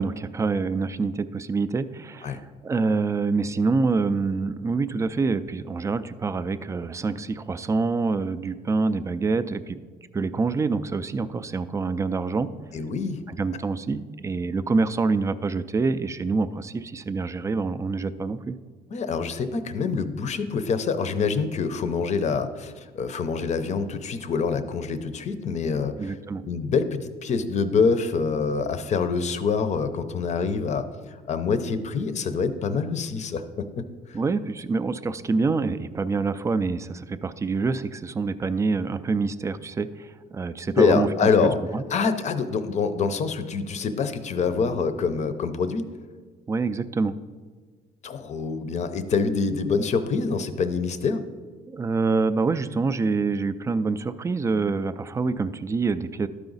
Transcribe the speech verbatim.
donc il y a pas, heu, une infinité de possibilités. Ouais. Heu, mais sinon, hem, oui, oui, tout à fait et puis en général, tu pars avec, heu, cinq six croissants, heu, du pain, des baguettes et puis tu peux les congeler donc ça aussi encore, c'est encore un gain d'argent, Et oui! un gain de temps aussi et le commerçant, lui, ne va pas jeter et chez nous, en principe, si c'est bien géré, ben, on on ne jette pas non plus. Ouais, alors je savais pas que même le boucher pouvait faire ça. Alors j'imagine qu'il faut manger la heu, faut manger la viande tout de suite ou alors la congeler tout de suite, mais heu, Exactement. une belle petite pièce de bœuf, heu, à faire le soir, heu, quand on arrive à à moitié prix, ça doit être pas mal aussi ça. Ouais, puis c'est mais en ce ce qui est bien et et pas bien à la fois, mais ça, ça fait partie du jeu, c'est que ce sont des paniers, heu, un peu mystères, tu sais? Heu, tu sais pas Et vraiment alors ce que tu alors trouveras. ah d ah d dans dans dans le sens où tu tu sais pas ce que tu vas avoir, heu, comme, heu, comme produit? Ouais, exactement. Trop bien et tu as eu des des bonnes surprises dans ces paniers mystères? Heu, bah, ouais, justement, j'ai j'ai eu plein de bonnes surprises, heu, bah, parfois, oui, comme tu dis, heu, des pièces